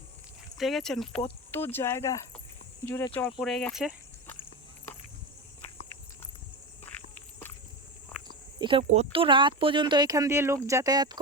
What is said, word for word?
দেখেছেন কত জায়গা জুড়ে চর পড়ে গেছে। এখানে কত রাত পর্যন্ত এখান দিয়ে লোক যাতায়াত